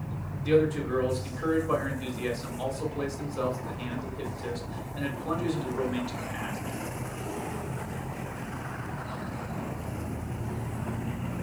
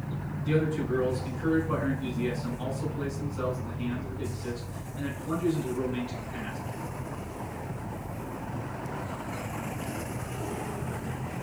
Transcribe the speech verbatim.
The other two girls, encouraged by her enthusiasm, also place themselves in the hands of the physicist and then plunges into romantic panic.